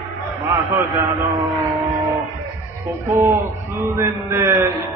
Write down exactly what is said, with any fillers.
まあそうですね、あのー、ここ数年で